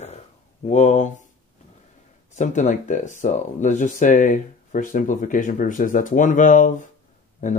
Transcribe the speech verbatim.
well, something like this. So let's just say, for simplification purposes, that's one valve, and